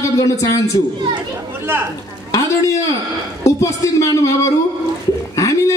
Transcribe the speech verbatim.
गर्न चाहन्छु। आदरणीय उपस्थित महानुभावहरू, हामीले